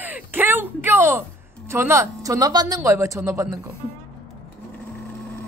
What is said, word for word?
개웃겨. 전화 전화 받는 거 해봐. 전화 받는 거.